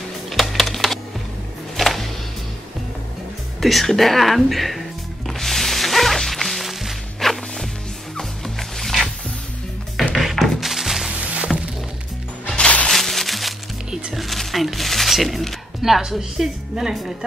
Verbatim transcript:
Het is gedaan. Eten. Eindelijk. Zin in. Nou, zoals je ziet ben ik weer thuis.